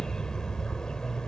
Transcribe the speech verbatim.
(no speech)